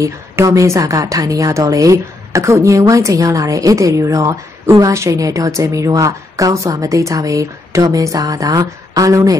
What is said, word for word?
ဒေါ်မင်းစာကထိုင်နေရတော့လေအခုညင်ဝိုင်းချင်ရောက်လာတဲ့ဧည့်သည်တွေတော့ဥရရှိန်နဲ့ဒေါ်ကျင်မီတို့ကကောင်းစွာမသိကြပဲဒေါ်မင်းစာကသာအားလုံးနဲ့